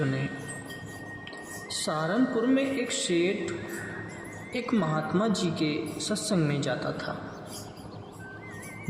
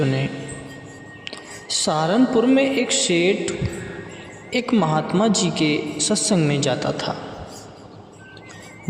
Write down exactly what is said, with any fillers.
सुने। सहारनपुर में एक सेठ एक महात्मा जी के सत्संग में जाता था।